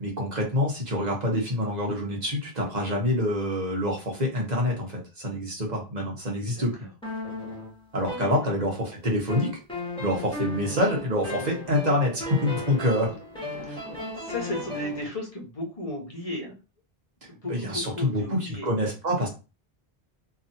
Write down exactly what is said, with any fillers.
Mais concrètement, si tu regardes pas des films à longueur de journée dessus, tu taperas jamais le le hors forfait internet, en fait. Ça n'existe pas, maintenant, ça n'existe plus. Alors qu'avant, tu avais le hors forfait téléphonique, le hors forfait message et le hors forfait internet. Donc heu Ça, ce sont des des choses que beaucoup ont oubliées, hein. Beh, il y Beaucoup, a beaucoup surtout beaucoup oublient qui ne oubliées. connaissent pas parce